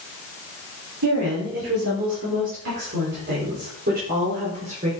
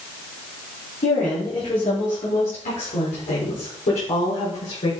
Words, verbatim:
Herein it resembles the most excellent things, which all have this